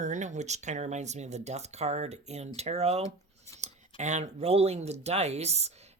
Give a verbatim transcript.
which kind of reminds me of the death card in tarot, and rolling the dice.